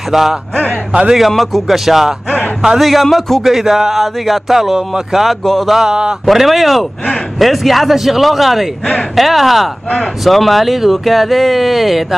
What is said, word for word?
adiga ma ku gashaa adiga ma ku geydaa adiga talo ma ka go'daa warnimayo heeskii xasan sheekh loo qaaday ee ahaa Soomaalidu kadeed